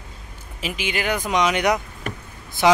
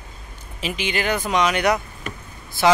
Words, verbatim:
interior दा समान इहदा